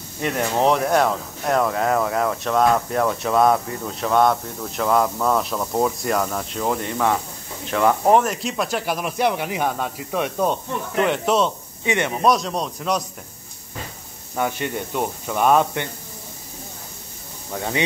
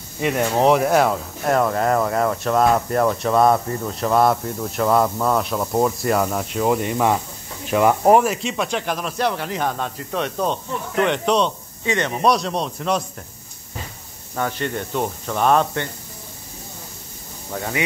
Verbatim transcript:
Ide ovdje, evo ga, evo ga, evo ga, evo ćevapi, evo ćevapi, idu ćevapi, idu ćevapi, mašala porcija, znači ovdje ima ćevapi. Ovdje ekipa čeka da nosi, evo ga Nihan, znači to je to, tu je to. Idemo, može momci, nosite. Znači ide tu ćevapi, lagani.